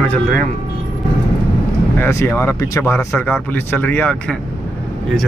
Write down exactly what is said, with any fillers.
में चल रहे हैं हम। ऐसी हमारा पीछे भारत सरकार पुलिस चल रही है आगे। ये